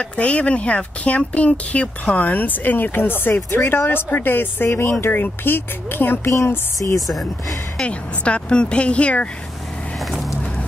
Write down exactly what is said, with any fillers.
They even have camping coupons, and you can save three dollars per day saving during peak camping season. Okay, stop and pay here.